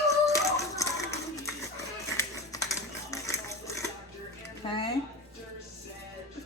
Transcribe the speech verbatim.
Okay.